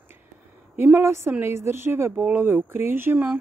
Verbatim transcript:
Imala sam neizdržive bolove u križima